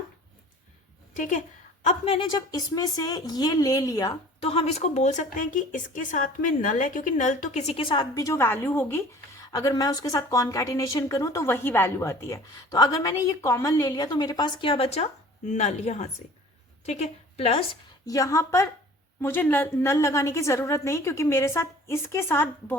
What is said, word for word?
ठीक है। अब मैंने जब इसमें से ये ले लिया तो हम इसको बोल सकते हैं कि इसके साथ में नल है, क्योंकि नल तो किसी के साथ भी जो वैल्यू होगी अगर मैं उसके साथ कॉन्कैटिनेशन करूं तो वही वैल्यू आती है। तो अगर मैंने ये कॉमन ले लिया तो मेरे पास क्या बचा, नल यहां से, ठीक है। प्लस यहां पर मुझे नल, नल लगाने की जरूरत नहीं, क्योंकि मेरे साथ इसके साथ